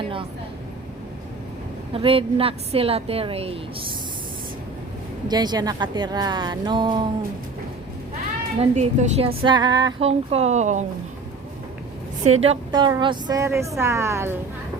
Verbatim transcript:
Ano? Red Naxilla Terrace. Diyan siya nakatira nung nandito siya sa Hong Kong. Si Doctor Jose Rizal.